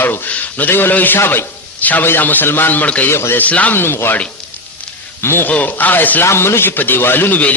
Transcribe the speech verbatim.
نو دی ولوي شابه شابه دا مسلمان مړ کوي خو د اسلام نوم غواړي موږ هغه اسلام منو چې په دیوالونو